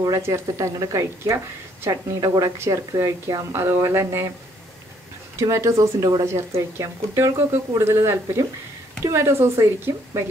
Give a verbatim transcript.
കൂടെ ചേർത്തിട്ട് അങ്ങോട്ട് കഴിക്കുക. ചട്നിയുടെ കൂടെ ചേർത്ത് കഴിക്കാം, അതുപോലെ തന്നെ ടൊമാറ്റോ സോസിൻ്റെ കൂടെ ചേർത്ത് കഴിക്കാം. കുട്ടികൾക്കൊക്കെ കൂടുതൽ താല്പര്യം ടൊമാറ്റോ സോസ് ആയിരിക്കും.